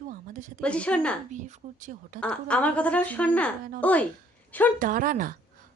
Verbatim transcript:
তো আমাদের সাথে বলছি শোন না বিহেভ করছে হঠাৎ করে আমার কথাটা শোন না ওই শোন দাঁড়া না